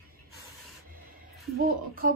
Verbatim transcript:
Bu